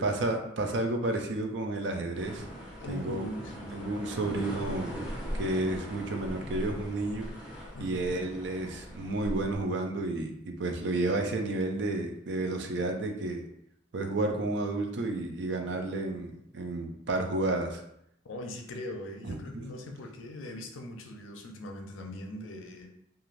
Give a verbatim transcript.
Pasa, pasa algo parecido con el ajedrez. Tengo, tengo un sobrino que es mucho menor que yo, es un niño, y él es muy bueno jugando y, y pues lo lleva a ese nivel de, de velocidad de que puedes jugar con un adulto y, y ganarle en, en par jugadas. Oh, sí creo, güey. Yo creo, no sé por qué, he visto muchos videos últimamente también de